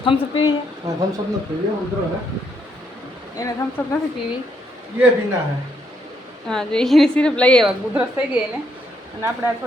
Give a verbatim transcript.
Thums Up PV હા થમ્સઅપ નથી PV ઉતરો ને એને થમ્સઅપ નથી પીવી એ પીના હે હા જો એ સિરપ લઈ આવ્યા ઉધરસ થઈ ગઈ એને અને આપણે